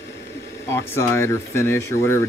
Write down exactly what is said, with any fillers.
oxide or finish or whatever